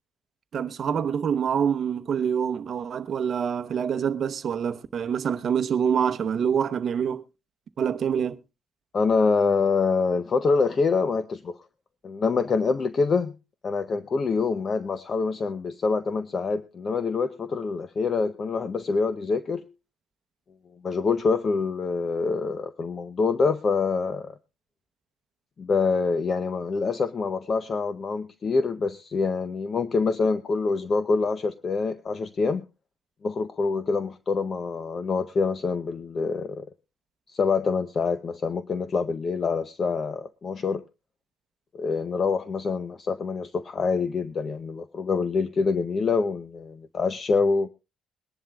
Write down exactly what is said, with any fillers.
طب صحابك بتخرج معاهم كل يوم أوقات، ولا في الأجازات بس، ولا في مثلا خميس وجمعة شبه اللي هو إحنا بنعمله، ولا بتعمل إيه؟ انا الفتره الاخيره ما عدتش بخرج، انما كان قبل كده انا كان كل يوم قاعد مع اصحابي مثلا بالسبع ثمان ساعات. انما دلوقتي الفتره الاخيره كمان الواحد بس بيقعد يذاكر ومشغول شويه في ال- في الموضوع ده. ف ب... يعني ما- للاسف ما بطلعش اقعد معاهم كتير، بس يعني ممكن مثلا كل اسبوع كل عشر ايام عشر ايام نخرج خروجه كده محترمه، نقعد فيها مثلا بال سبع تمن ساعات. مثلا ممكن نطلع بالليل على الساعة اتناشر، آه، نروح مثلا على الساعة تمانية الصبح عادي جدا. يعني نبقى خروجة بالليل كده جميلة ونتعشى